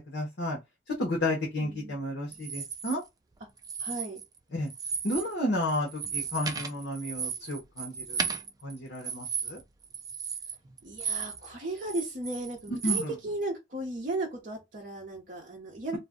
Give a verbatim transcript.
ください。ちょっと具体的に聞いてもよろしいですか？あ、はい。ええ。どのような時、感情の波を強く感じる感じられます？いや、これがですね、なんか具体うん。的になんかこういう嫌なことあったら、なんかあの嫌